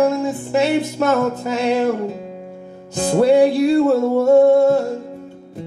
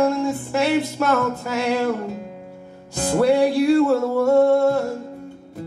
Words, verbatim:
In the same small town, swear you were the one.